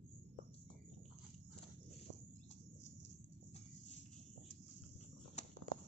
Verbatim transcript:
(no speech)